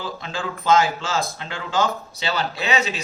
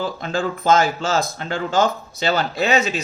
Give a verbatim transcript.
under root five plus under root of seven as it is